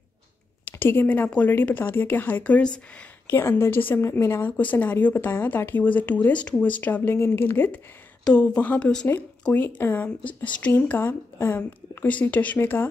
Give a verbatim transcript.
ठीक है, मैंने आपको ऑलरेडी बता दिया कि हाइकर्स के अंदर जैसे हमने मैंने आपको सिनेरियो बताया that he was a tourist who was travelling in Gilgit, तो वहाँ पे उसने कोई स्ट्रीम का आ, किसी चश्मे का